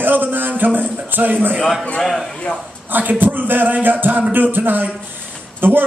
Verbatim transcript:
The other nine commandments. Amen. I can prove that. I ain't got time to do it tonight. The word